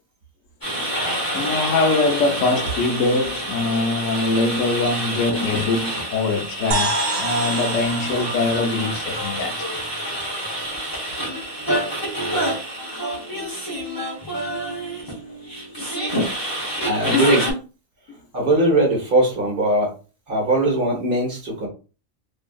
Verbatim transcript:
You know, I love the fast figures, uh, later ones get a bit more abstract, uh, but the initial dialogue is fantastic. I agree. I've only read the first one, but I've always want meant to con-